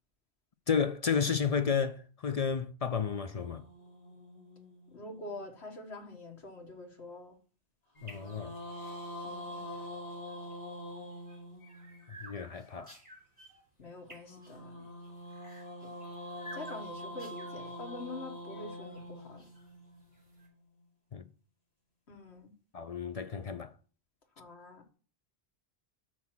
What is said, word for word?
这个这个事情会跟会跟爸爸妈妈说吗？如果他受伤很严重，我就会说，哦，有点害怕。没有关系的，家长也是会理解的，爸爸妈妈不会说你不好的。嗯，嗯，好，我们再看看吧。好啊。